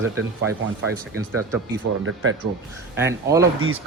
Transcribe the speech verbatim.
it in five point five seconds. That's the P four hundred petrol, and all of these